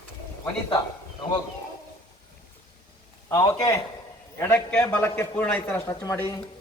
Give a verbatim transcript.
ವನಿತಾ ಹೋಗು. ಹಾ ಓಕೆ, ಎಡಕ್ಕೆ ಬಲಕ್ಕೆ ಪೂರ್ಣ ಈ ತರ ಟಚ್ ಮಾಡಿ.